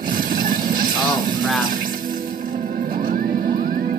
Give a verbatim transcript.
Oh, crap.